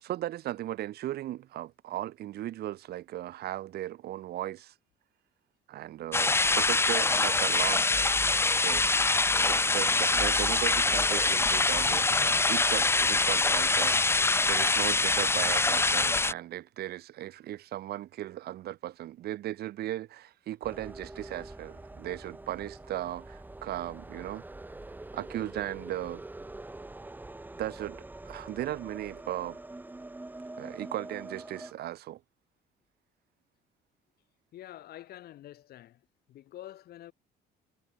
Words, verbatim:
So that is nothing but ensuring uh, all individuals like uh, have their own voice and uh, protected under the law. So uh, the, the, the democratic countries will treat always equal with equal terms. Uh, there is no gender bias as well. And if there is if, if someone kills another person, there, there should be a equal and justice as well. They should punish the uh, you know accused and uh, that should there are many uh, uh, equality and justice also. Yeah, I can understand because whenever